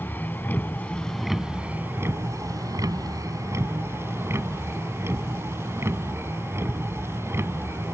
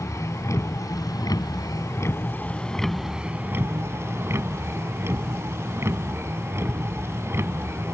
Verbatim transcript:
(no speech)